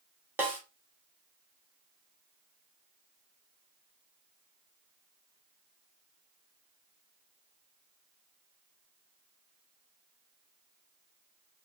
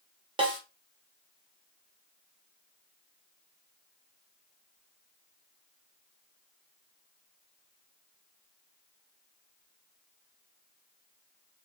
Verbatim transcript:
(no speech)